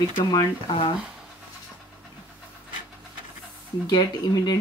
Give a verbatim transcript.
recommend uh, get immediate